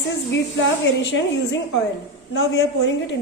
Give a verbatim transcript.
This is wheat flour variation using oil. Now we are pouring it in